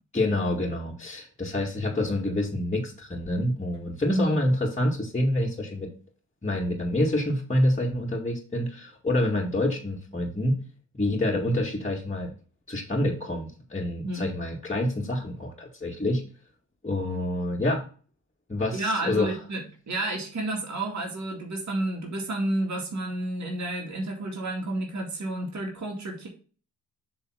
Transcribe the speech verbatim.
Genau, genau. Das heißt, ich habe da so 'n gewissen Mix drinnen und finde es auch immer interessant zu sehen, wenn ich zum Beispiel mit meinen vietnamesischen Freunde, sage ich mal, unterwegs bin oder mit meinen deutschen Freunden, wie da der Unterschied, sage ich mal, zustande kommt in, sage Mhm. ich mal, kleinsten Sachen auch tatsächlich. Und ja, Ja, was also also ich bi ja, ich kenne das auch. Also, du bist dann du bist dann, was man in der interkulturellen Kommunikation Third Culture Ki